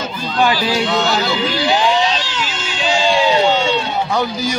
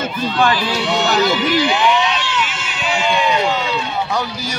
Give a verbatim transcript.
How do you